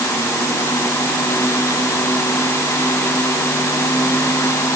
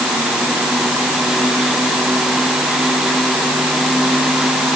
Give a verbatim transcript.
(no speech)